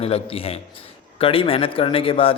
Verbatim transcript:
लगती हैं। कड़ी मेहनत करने के बाद